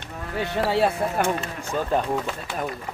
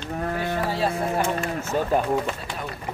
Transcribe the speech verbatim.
Fechando aí a seta arroba. Seta arroba. Seta arroba.